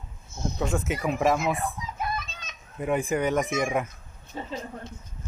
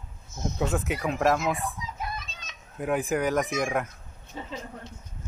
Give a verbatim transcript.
las cosas que compramos, pero ahí se ve la sierra.